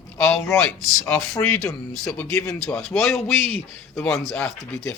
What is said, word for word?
our rights, our freedoms that were given to us? Why are we the ones that have to be different?